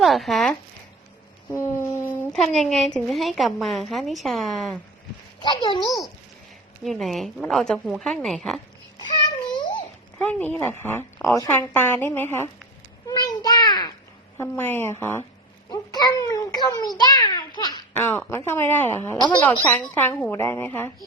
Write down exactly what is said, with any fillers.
เหรอคะอืมทำยังไงถึงจะให้กลับมาคะนิชาก็อยู่นี่อยู่ไหนมันออกจากหูข้างไหนคะข้างนี้ข้างนี้เหรอคะออกทางตาได้ไหมคะไม่ได้ทำไมอะคะมันเข้ามันเข้าไม่ได้ค่ะอ้าวมันเข้าไม่ได้เหรอคะแล้วมันออกทางทางหูได้ไหมคะ